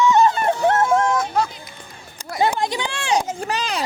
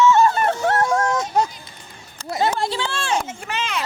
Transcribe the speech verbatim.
Lagi, Be! Lagi, Be!